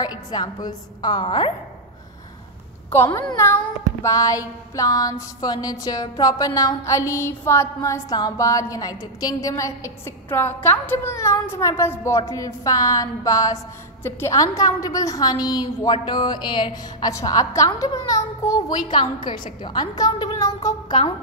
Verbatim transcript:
Examples are common noun bike, plants, furniture, proper noun Ali, Fatma, Islamabad, United Kingdom, et cetera. Countable nouns हमारे पास bottle, fan, bus, जबकि uncountable honey, water, air. अच्छा, आप countable noun को वही count कर सकते हो, uncountable noun को count